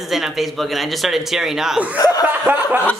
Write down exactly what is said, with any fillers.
on Facebook and I just started tearing up.